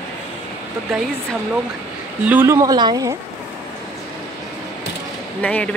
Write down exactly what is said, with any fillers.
तो गाइज हम लोग लुलु मॉल आए हैं नए